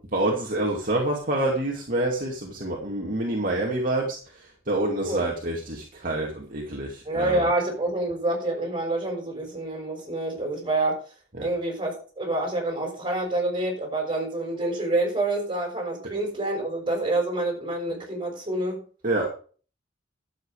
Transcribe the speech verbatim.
Bei uns ist eher so Surfers-Paradies-mäßig, so ein bisschen Mini-Miami-Vibes. Da unten ist es Cool. halt richtig kalt und eklig. Ja, ja, Ähm, ich habe auch schon gesagt, die hat mich mal in Deutschland besucht, ich so: „Ne, muss nicht.“ Also, ich war ja ja. irgendwie fast über acht Jahre in Australien, habe da gelebt, aber dann so im Daintree Rainforest, da kam aus Queensland, also das eher so meine meine Klimazone. Ja.